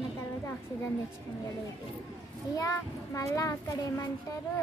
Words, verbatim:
తర్వాత ఆక్సిజన్ తెచ్చుకుని ఇక మళ్ళీ అక్కడ ఏమంటారు